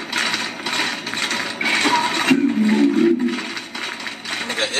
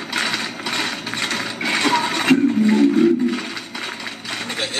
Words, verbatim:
Nigga,